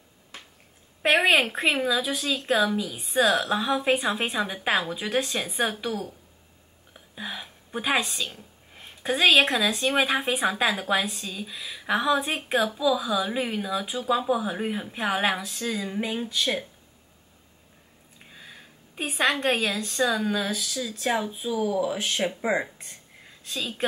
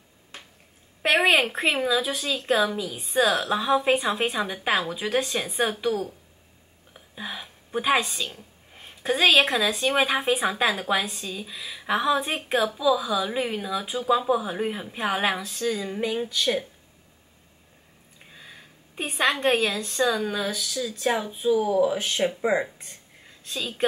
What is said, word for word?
Berry and Cream 呢，就是一个米色，然后非常非常的淡，我觉得显色度、呃、不太行。可是也可能是因为它非常淡的关系。然后这个薄荷绿呢，珠光薄荷绿很漂亮，是 Mint Chip。第三个颜色呢是叫做 Sherbet， 是一个